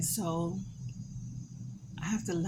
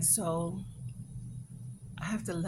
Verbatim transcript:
So I have to